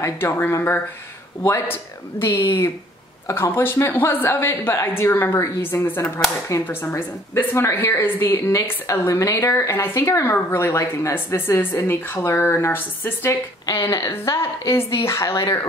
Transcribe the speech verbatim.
I don't remember what the accomplishment was of it, but I do remember using this in a project pan for some reason. This one right here is the N Y X Illuminator, and I think I remember really liking this. This is in the color Narcissistic, and that is the highlighter